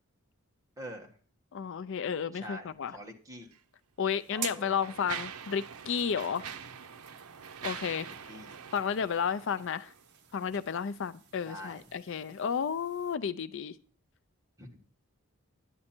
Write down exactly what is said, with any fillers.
เอออ๋อโอเคเออเออไม่เคยฟังว่ะของริกกี้โอ้ยงั้นเดี๋ยวไปลองฟังริกกี้เหรอโอเคฟังแล้วเดี๋ยวไปเล่าให้ฟังนะฟังแล้วเดี๋ยวไปเล่าให้ฟังเออใช่โอเคโอ้ดีดีดี